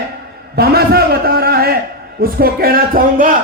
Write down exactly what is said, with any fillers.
घमासान बता रहा है, उसको कहना चाहूंगा